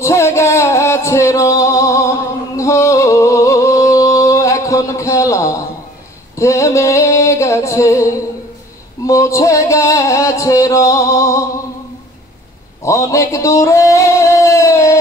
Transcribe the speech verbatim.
গেছে রং এখন খেলা থেমে গেছে মুছে গেছে রং অনেক দূরে